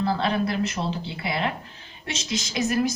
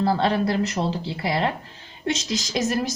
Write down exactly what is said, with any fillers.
arındırmış olduk yıkayarak. üç diş ezilmiş